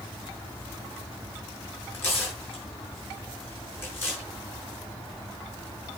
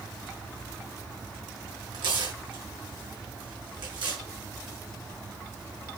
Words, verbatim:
(no speech)